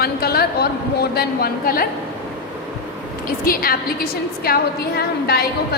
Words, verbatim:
One colour और more than one colour. इसकी applications क्या होती हैं, हम डाई को